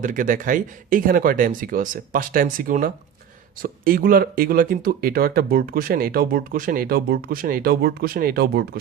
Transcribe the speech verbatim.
আপনাদেরকে দেখাই এইখানে কয়টা এমসিকিউ আছে, পাঁচটা এমসিকিউ না? সো এইগুলার এগুলা কিন্তু এটাও একটা বোর্ড কোশ্চেন, এটাও বোর্ড কোশ্চেন, এটাও বোর্ড কোশ্চেন, এটাও বোর্ড কোশ্চেন, এটাও বোর্ড কোশ্চেন।